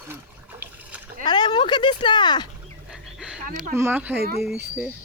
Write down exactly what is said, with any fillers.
আরে মুখে দিস না, মাথায় দিয়ে দিচ্ছে।